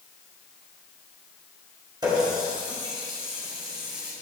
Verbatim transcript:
(no speech)